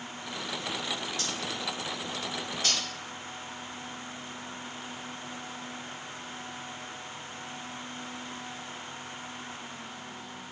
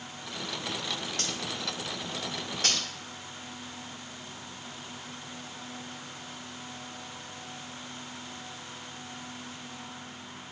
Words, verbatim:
(no speech)